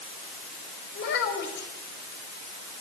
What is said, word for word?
Mouse.